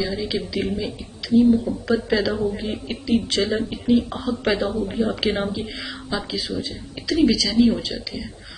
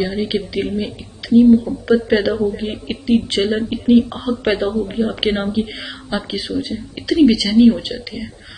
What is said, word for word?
यानी कि दिल में इतनी मोहब्बत पैदा होगी, इतनी जलन, इतनी आहट पैदा होगी आपके नाम की, आपकी सोच है, इतनी बेचैनी हो जाती है।